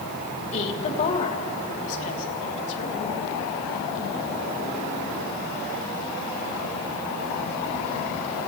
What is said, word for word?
Eat the bar. This guy's answer.